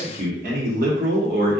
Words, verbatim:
execute any liberal or